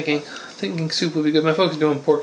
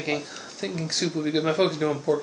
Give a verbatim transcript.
Thinking, thinking soup would be good. My folks are doing pork